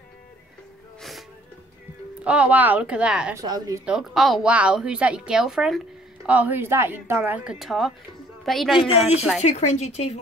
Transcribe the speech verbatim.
Oh wow, look at that. That's Logan's dog. Oh wow, who's that? Your girlfriend? Oh, who's that? You dumbass guitar. But you don't even know how to play. This is too cringy to even